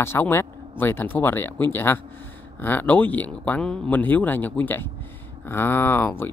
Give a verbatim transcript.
sáu mét về thành phố Bà Rịa quý anh chị ha. À, đối diện quán Minh Hiếu đây nha quý anh chị. À, vị